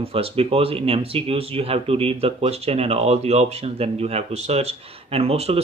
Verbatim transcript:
first, because in M C Qs you have to read the question and all the options, then you have to search, and most of the